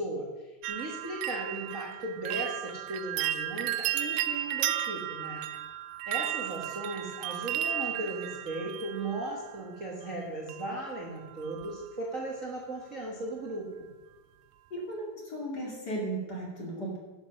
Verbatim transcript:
pessoa e explicar o impacto dessa atitude na dinâmica e no clima da equipe, né? Essas ações ajudam a manter o respeito, mostram que as regras valem a todos, fortalecendo a confiança do grupo. E quando a pessoa não percebe o impacto do comportamento